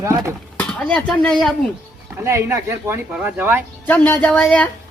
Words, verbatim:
અલ્યા ચમ નહીં આવું અને એના ઘેર પાણી ભરવા જવાય ચમ ના જવાય યાર